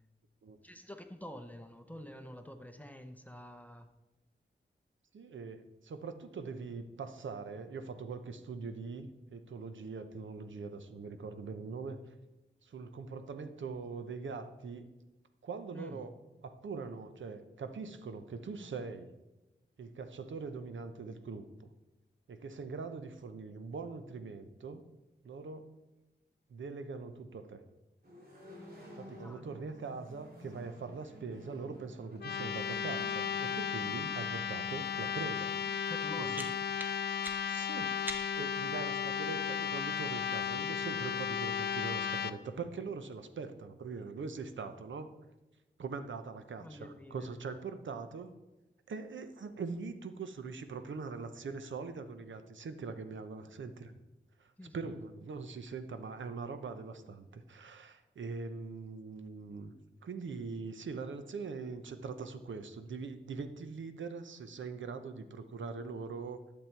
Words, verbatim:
Cioè, nel senso che ti tollerano, tollerano la tua presenza. Sì, e soprattutto devi passare, io ho fatto qualche studio di etologia, etnologia, adesso non mi ricordo bene il nome, sul comportamento dei gatti. Quando Mm, loro appurano, cioè capiscono che tu sei il cacciatore dominante del gruppo e che sei in grado di fornirgli un buon nutrimento, loro delegano tutto a te. Infatti quando torni a casa, che vai a fare la spesa, loro pensano che tu sia andato a caccia e che quindi hai portato la preda. per loro. Sì, e gli dai la scatoletta e quando torni a casa rido sempre un po' di quello che ti dà la scatoletta, perché loro se l'aspettano, per dire dove sei stato, no? Com'è andata la Voglio caccia? Cosa ci dire. hai portato? E, e- e lì tu costruisci proprio una relazione solida con i gatti. Sentila che miagola, sentila. Sì, Spero sì. non si senta, ma è una roba devastante. Ehm, quindi sì, la relazione è incentrata su questo. Divi- diventi il leader se sei in grado di procurare loro